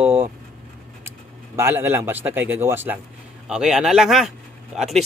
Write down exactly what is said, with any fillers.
bahala na lang, basta kay gagawas lang. Okay, ana lang ha. At least